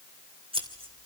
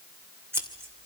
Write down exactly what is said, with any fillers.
(no speech)